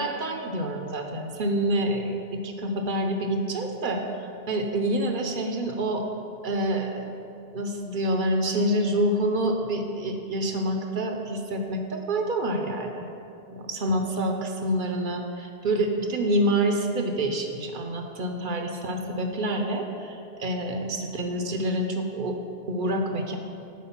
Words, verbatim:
Uzaktan gidiyorum zaten. Seninle iki kafadar gibi gideceğiz de hani yine de şehrin o e, nasıl diyorlar hani şehrin ruhunu bir yaşamakta, hissetmekte fayda var yani. Sanatsal kısımlarına böyle bir de mimarisi de bir değişikmiş anlattığın tarihsel sebeplerle e, işte denizcilerin çok u- uğrak mekanı